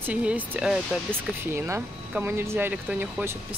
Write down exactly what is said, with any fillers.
Есть это без кофеина, кому нельзя или кто не хочет,